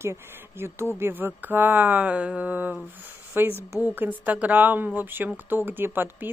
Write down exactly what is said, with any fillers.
ТикТоке, Ютубе, ВК, Фейсбук, Инстаграм, в общем, кто где подписан.